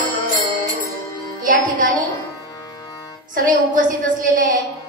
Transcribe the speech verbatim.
या ठिकाणी सगळे उपस्थित असलेले